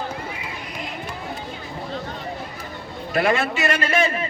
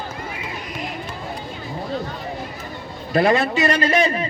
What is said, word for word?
Dalawang tira ni Len.